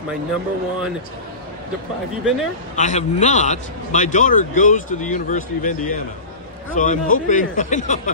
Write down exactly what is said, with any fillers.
My number one, have you been there? I have not. My daughter goes to the University of Indiana. So I'm hoping, I know,